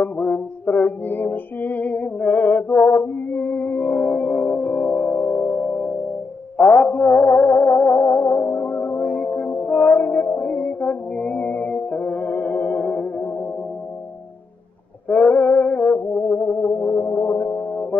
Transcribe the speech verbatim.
În străin și nedorit a Domnului cântări neprihănite, pe un